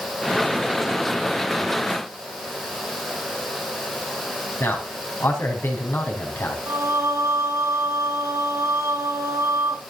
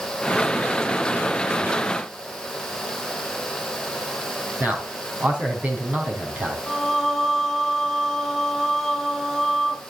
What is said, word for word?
Now, Arthur had been to Nottingham Town.